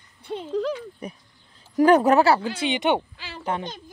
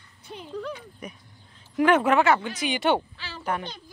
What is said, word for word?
Nggak berapa kap kunci itu, tanah.